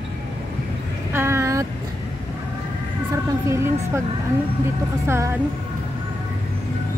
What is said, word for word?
At masarap ang feelings pag ano dito ka sa ano